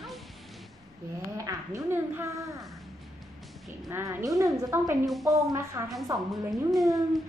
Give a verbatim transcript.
เย้อ่ะนิ้วหนึ่งค่ะเก่งมากนิ้วหนึ่งจะต้องเป็นนิ้วโป้งนะคะทั้งสองมือเลยนิ้วหนึ่ง